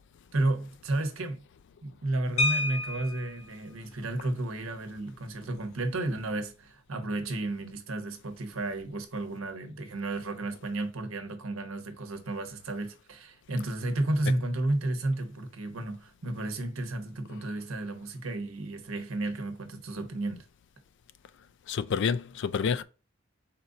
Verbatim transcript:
Pero, ¿sabes qué? La verdad me, me acabas de, de- de inspirar. Creo que voy a ir a ver el concierto completo y de una vez aprovecho y en mis listas de Spotify busco alguna de, de género de rock en español porque ando con ganas de cosas nuevas esta vez. Entonces ahí te cuento si Eh, encuentro algo interesante porque, bueno, me pareció interesante tu punto de vista de la música y estaría genial que me cuentes tus opiniones. Súper bien, súper bien.